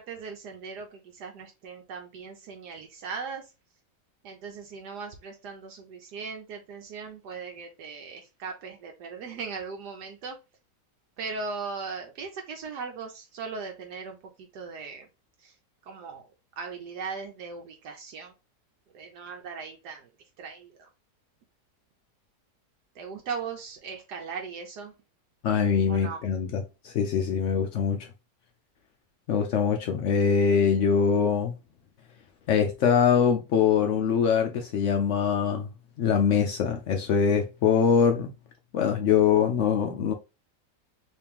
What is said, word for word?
partes del sendero que quizás no estén tan bien señalizadas. Entonces, si no vas prestando suficiente atención, puede que te escapes de perder en algún momento. Pero pienso que eso es algo solo de tener un poquito de como habilidades de ubicación, de no andar ahí tan distraído. ¿Te gusta a vos escalar y eso? Ay, ¿O me no? encanta. Sí, sí, sí, me gusta mucho. Me gusta mucho. Eh, yo he estado por un lugar que se llama La Mesa. Eso es por... Bueno, yo no, no